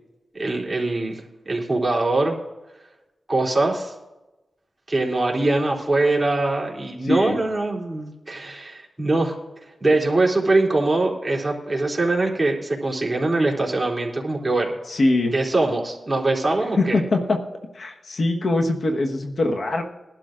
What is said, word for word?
el, el, el jugador cosas que no harían afuera y no, no, Sí, no, no. De hecho fue súper incómodo esa, esa escena en la que se consiguen en el estacionamiento como que, bueno, ¿qué sí. somos? ¿Nos besamos o qué? Sí, como es súper, eso es súper raro.